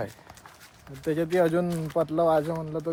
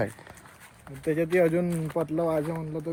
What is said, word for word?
त्याच्यात अजून पतलं व्हायचं म्हणलं तर